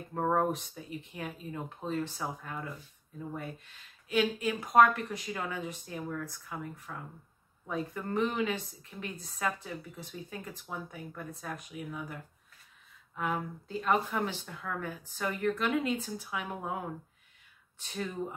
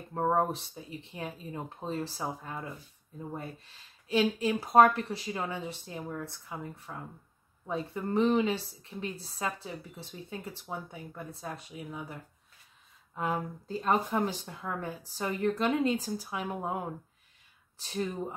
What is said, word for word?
morose that you can't, you know, pull yourself out of in a way. In, in part because you don't understand where it's coming from. Like the moon is can be deceptive because we think it's one thing, but it's actually another. Um, the outcome is the Hermit. So you're going to need some time alone to